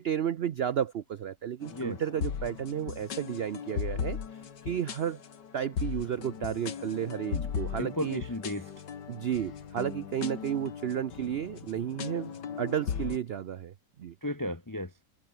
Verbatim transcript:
Entertainment पे ज़्यादा focus रहता है, लेकिन जी। ट्विटर का जो पैटर्न है वो ऐसा डिज़ाइन किया गया है कि हर टाइप के यूज़र को टारगेट कर ले, हर ऐज को। हालाँकि इंफॉर्मेशन बेस्ड। जी, हालाँकि कहीं न कहीं वो चिल्ड्रन के लिए नहीं है, एडल्ट्स के लिए ज़्यादा है। जी। Twitter, yes.